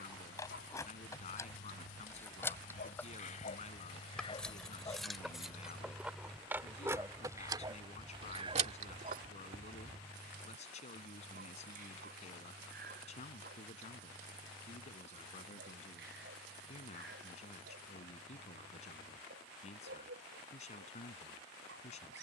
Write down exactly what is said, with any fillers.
Challenge for the jungle. He that was our brother goes away. Hear me and judge, O ye people of the jungle. Answer, who shall turn him? Who shall